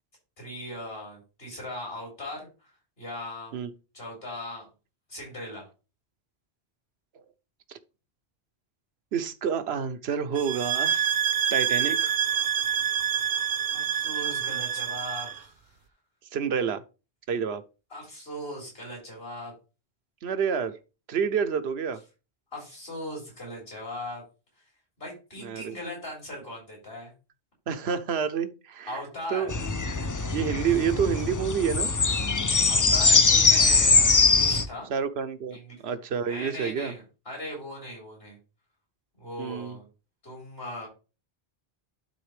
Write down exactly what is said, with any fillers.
Three तीसरा अवतार या हम्म। चौथा सिंड्रेला। इसका आंसर होगा टाइटैनिक। अफसोस, गलत जवाब। सिंड्रेला सही जवाब। अफसोस, गलत जवाब। अरे यार, थ्री इडियट्स तो गया। अफसोस, गलत जवाब। भाई तीन तीन अरे गलत आंसर कौन देता है? अरे तो अवतार। ये हिंदी, ये तो हिंदी मूवी है ना? अवतार एक्चुअल में इंग्लिश था। शाहरुख खान का? इंग्लिश। अच्छा, नहीं इंग्लिश है नहीं क्या? नहीं, अरे वो नहीं वो नहीं वो। हम्म। तुम